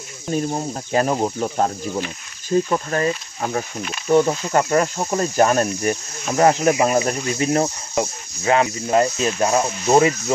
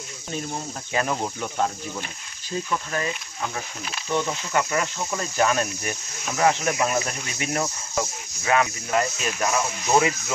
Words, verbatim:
নির্মম কেন ঘটলো তার জীবনে, সেই কথাটাই আমরা শুনবো। তো দর্শক, আপনারা সকলেই জানেন যে আমরা আসলে বাংলাদেশের বিভিন্ন গ্রাম, বিভিন্ন যারা দরিদ্র